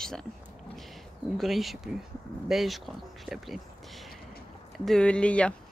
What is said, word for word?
ça. Ou gris, je sais plus. Beige, je crois que je l'ai appelé. De Leia.